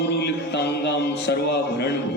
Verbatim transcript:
लिप्तांगाम सर्वाभरण